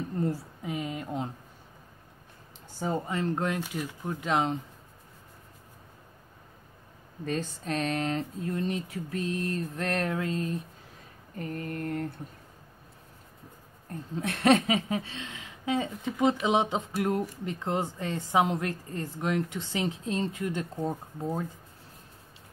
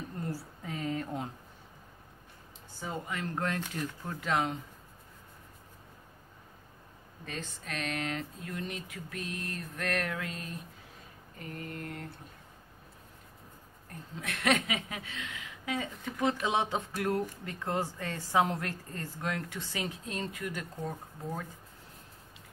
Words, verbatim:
move uh, on. So I'm going to put down this, and you need to be very uh, to put a lot of glue, because uh, some of it is going to sink into the cork board.